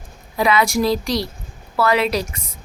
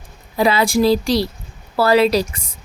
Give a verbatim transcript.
राजनीति, पॉलिटिक्स।